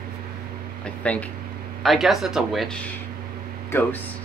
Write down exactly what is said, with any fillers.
I think, I guess it's a witch, ghost.